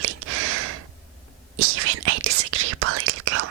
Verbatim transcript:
I even a disagreeable little girl